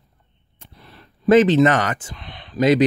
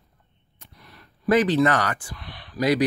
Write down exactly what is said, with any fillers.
Maybe not. Maybe